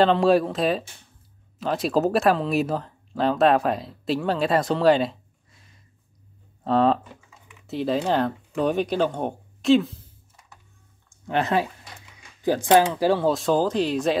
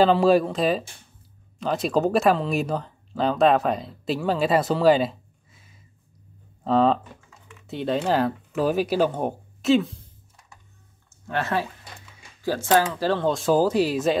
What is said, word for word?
năm mươi cũng thế. Nó chỉ có một cái thang một nghìn thôi, là chúng ta phải tính bằng cái thang số mười này. Đó. Thì đấy là đối với cái đồng hồ kim. Đấy. Chuyển sang cái đồng hồ số thì dễ